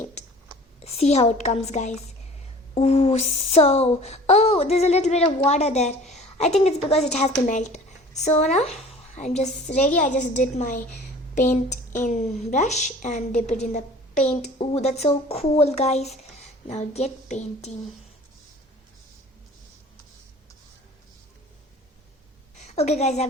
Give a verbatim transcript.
See how it comes, guys. Ooh, so... Oh, there's a little bit of water there. I think it's because it has to melt. So now, I'm just ready. I just dip my paint in brush and dip it in the paint. Ooh, that's so cool, guys. Now get painting. Okay, guys, I've